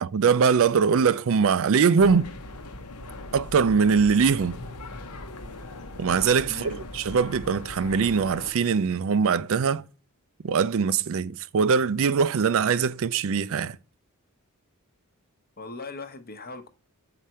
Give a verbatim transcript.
اهو ده بقى اللي اقدر اقول لك هم عليهم اكتر من اللي ليهم، ومع ذلك الشباب بيبقى متحملين وعارفين ان هم قدها وقد المسؤولية. هو ده دي الروح اللي انا عايزك تمشي بيها يعني. والله الواحد بيحاول